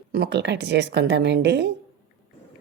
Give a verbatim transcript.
ముక్కలు కట్ చేసుకుందామండి.